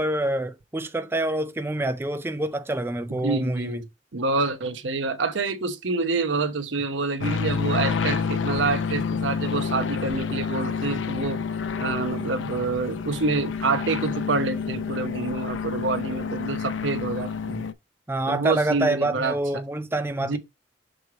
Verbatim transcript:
Push करता है और उसके मुंह में आती है, वो सीन बहुत अच्छा लगा मेरे को जी वो जी। मूवी में। बहुत सही बात। अच्छा, एक उसकी मुझे बहुत उसमें वो लगी, जब वो एक्टर के मतलब एक्ट्रेस के साथ जब वो शादी करने के लिए बोलते हैं तो वो अ, मतलब अ, उसमें आटे को चुपड़ लेते हैं पूरे मुंह में और पूरे बॉडी में, तो एकदम सफेद हो जाते हैं। हाँ, तो आटा वो लगाता सीन है मुझे बाद में बड़ा वो अच्छा। मुल्तानी जी। माटी।